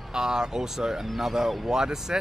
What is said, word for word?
are also another wider set.